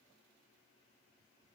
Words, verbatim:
(no speech)